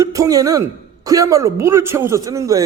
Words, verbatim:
유통에는 그야말로 물을 채워서 쓰는 거예요.